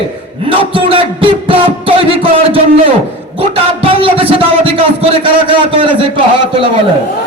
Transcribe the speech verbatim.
নতুন এক বিপ্লব তৈরি করার জন্য গোটা বাংলাদেশে দাওয়াতি কাজ করে কারা কারা তৈরি একটু হাত তুলে বলে।